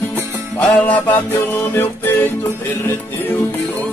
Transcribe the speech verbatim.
Bala bateu no meu peito, derreteu, virou